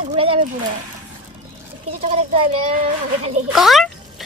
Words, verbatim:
ঘুরে যাবে পুরো কিছু চোখে দেখতে হবে না